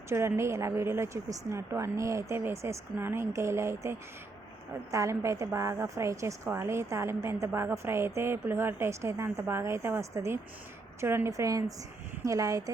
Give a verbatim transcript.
చూడండి ఇలా వీడియోలో చూపిస్తున్నట్టు అన్నీ అయితే వేసేసుకున్నాను. ఇంకా ఇలా అయితే తాలింపు అయితే బాగా ఫ్రై చేసుకోవాలి. తాలింపు ఎంత బాగా ఫ్రై అయితే పులిహోర టేస్ట్ అయితే అంత బాగా అయితే వస్తుంది. చూడండి ఫ్రెండ్స్, ఇలా అయితే